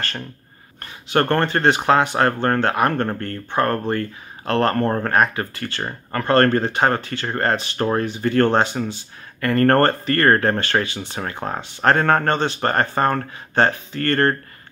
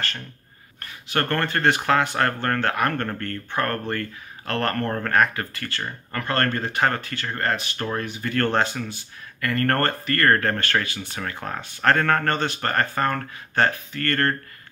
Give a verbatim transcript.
So going through this class, I've learned that I'm going to be probably a lot more of an active teacher. I'm probably going to be the type of teacher who adds stories, video lessons, and you know what, theater demonstrations to my class. I did not know this, but I found that theater